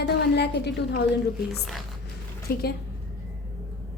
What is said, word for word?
तो one lakh eighty two thousand rupees, ठीक है।